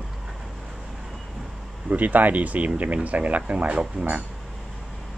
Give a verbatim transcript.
ดูที่ใต้ ดี ซี มันจะเป็นสัญลักษณ์เครื่องหมายลบขึ้นมา